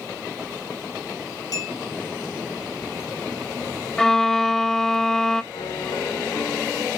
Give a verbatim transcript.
(no speech)